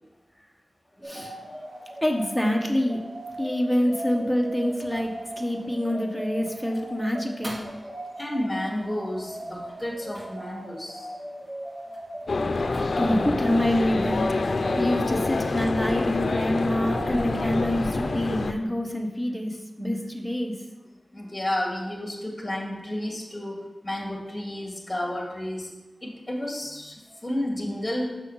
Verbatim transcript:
Exactly. Even simple things like sleeping on the terrace felt magical. And mangoes, buckets of mangoes. Don't remind me that. We used to sit and lie with grandma, and the grandma used to peel mangoes and feed us. Best days. Yeah, we used to climb trees to mango trees, guava trees. It, it was full jingle